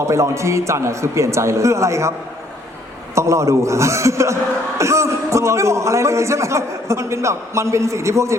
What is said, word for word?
พอไปลองที่จันทร์อ่ะคือเปลี่ยนใจเลยคืออะไรครับต้องรอดูครับคือคุณจะไม่บอกอะไรเลยใช่ไหมมันเป็นแบบมันเป็นสิ่งที่พวก